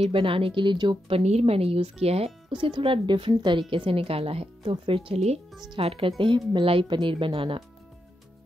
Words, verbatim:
पनीर बनाने के लिए जो पनीर मैंने यूज़ किया है उसे थोड़ा डिफरेंट तरीके से निकाला है। तो फिर चलिए स्टार्ट करते हैं मलाई पनीर बनाना।